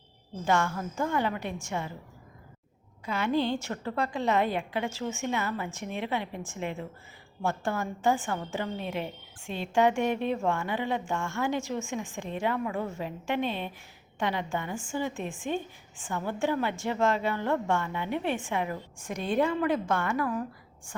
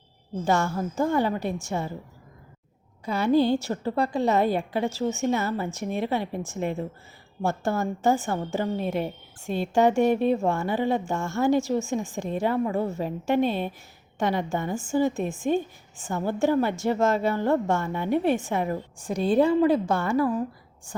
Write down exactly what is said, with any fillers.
దాహంతో అలమటించారు. కానీ చుట్టుపక్కల ఎక్కడ చూసినా మంచినీరు కనిపించలేదు. మొత్తం అంతా సముద్రం నీరే. సీతాదేవి వానరుల దాహాన్ని చూసిన శ్రీరాముడు వెంటనే తన ధనస్సును తీసి సముద్ర మధ్య భాగంలో బాణాన్ని వేశాడు. శ్రీరాముడి బాణం